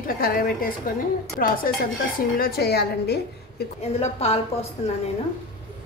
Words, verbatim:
ఇట్లా కరగబెట్టేసుకొని ప్రాసెస్ అంతా సిమ్లో చేయాలండి. ఇందులో పాలు పోస్తున్నాను నేను.